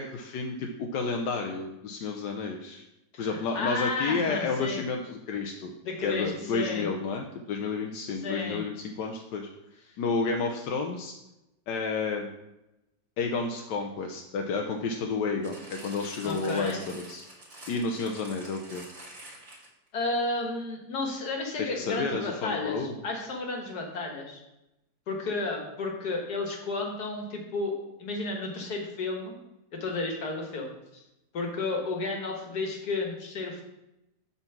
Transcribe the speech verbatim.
que define tipo, o calendário do Senhor dos Anéis. Por exemplo, ah, nós aqui é, é o nascimento de Cristo, de que é de dois mil, não é? Tipo dois mil e vinte e cinco, dois mil e vinte e cinco anos depois. No Game of Thrones é Aegon's Conquest, a conquista do Aegon, é quando ele chegou okay. ao Westeros. E no Senhor dos Anéis é o quê? Um, não sei, devem ser que saber, grandes batalhas. Acho que são grandes batalhas. Porque, porque eles contam, tipo, imagina no terceiro filme, eu estou a dizer isto por causa do filme, porque o Gandalf diz que no terceiro